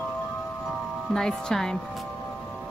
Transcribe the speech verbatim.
Nice chime.